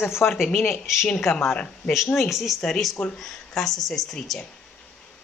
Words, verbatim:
foarte bine și în cămară. Deci nu există riscul ca să se strice.